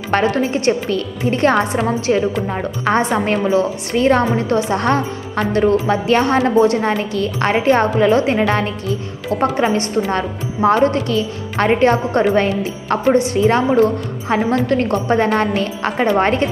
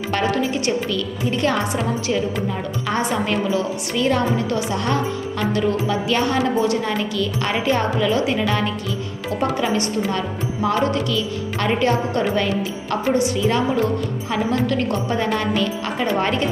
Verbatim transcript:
భరతునికి చెప్పి తిరిగి ఆశ్రమం చేరుకున్నాడు. ఆ సమయంలో శ్రీరామునితో సహా అందరూ మధ్యాహ్న భోజనానికి అరటి ఆకులలో తినడానికి ఉపక్రమిస్తున్నారు. మారుతికి అరటి ఆకు కరువైంది. అప్పుడు శ్రీరాముడు హనుమంతుని గొప్పదనాన్ని అక్కడ వారికి